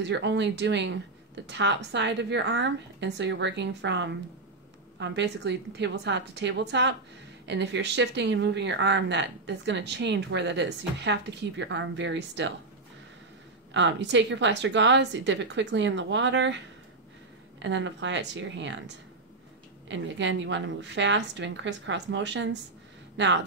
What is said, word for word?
You're only doing the top side of your arm, and so you're working from um, basically tabletop to tabletop. And if you're shifting and moving your arm, that that's going to change where that is. So you have to keep your arm very still. Um, you take your plaster gauze, you dip it quickly in the water, and then apply it to your hand. And again, you want to move fast, doing crisscross motions. Now,